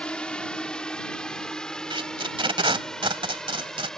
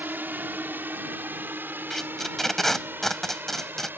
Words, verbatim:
(no speech)